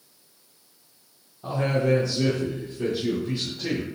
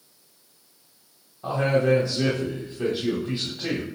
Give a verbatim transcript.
I'll have Aunt Zeffie fetch you a piece of tape.